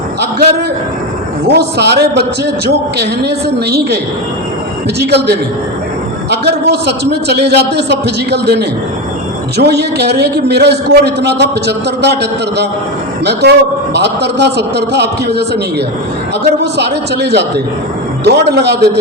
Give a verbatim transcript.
अगर वो सारे बच्चे जो कहने से नहीं गए फिजिकल देने, अगर वो सच में चले जाते सब फिजिकल देने, जो ये कह रहे हैं कि मेरा स्कोर इतना था, पचहत्तर था, अठहत्तर था, मैं तो बहत्तर था, सत्तर था, आपकी वजह से नहीं गया, अगर वो सारे चले जाते, दौड़ लगा देते